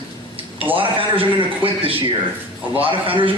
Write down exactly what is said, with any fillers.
A lot of founders are going to quit this year. A lot of founders